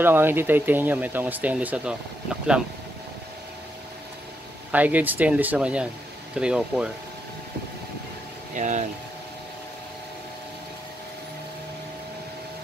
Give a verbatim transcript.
Ito lang ang hindi titanium, itong stainless na to, na clamp. High grade stainless naman yan, three oh four. Yan.